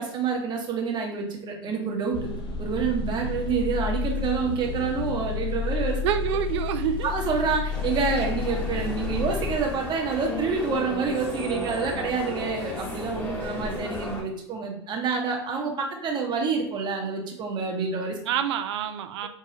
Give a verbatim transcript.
கஷ்டமா இருக்குன்னா சொல்லுங்க, நான் இங்க வச்சுக்கிறேன். எனக்கு ஒரு டவுட். ஒருவேளை நம்ம பேக்ல இருந்து எதையாவது அடிக்கிறதுக்காக அவன் கேட்கறானோ அப்படின்ற மாதிரி அவன் சொல்றான். எங்க நீங்க நீங்க யோசிக்கிறத பார்த்தா என்ன ஏதோ திருடிட்டு ஓடுற மாதிரி யோசிக்கிறீங்க. அதெல்லாம் கிடையாதுங்க. அப்படிலாம் ஒண்ணுன்ற மாதிரி நீங்க இங்க வச்சுக்கோங்க. அந்த அந்த அவங்க பக்கத்துல அந்த வழி இருக்கும்ல, அங்க வச்சுக்கோங்க அப்படின்ற மாதிரி. ஆமா, ஆமா, ஆமா.